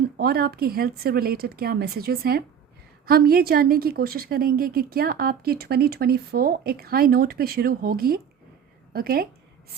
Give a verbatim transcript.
और आपकी हेल्थ से रिलेटेड क्या मैसेजेस हैं। हम ये जानने की कोशिश करेंगे कि क्या आपकी ट्वेंटी ट्वेंटी फोर एक हाई नोट पे शुरू होगी। ओके,